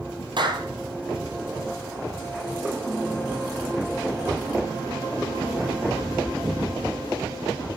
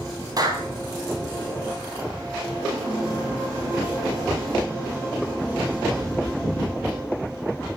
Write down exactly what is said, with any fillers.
(no speech)